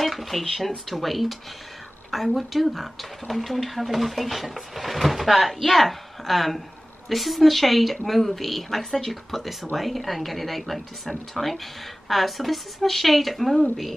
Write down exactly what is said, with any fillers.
had the patience to wait, I would do that. I don't have any patience. But yeah, um, this is in the shade Movie. Like I said, you could put this away and get it out like December time. Uh, so this is in the shade Movie.